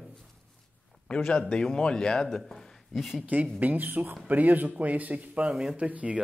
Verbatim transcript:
Eu já dei uma olhada e fiquei bem surpreso com esse equipamento aqui, galera.